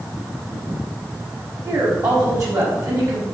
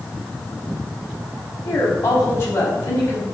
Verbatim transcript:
Here, I'll hold you up, and you can